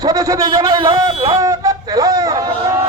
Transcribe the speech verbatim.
সাথে সাথে জানাই লাল লাল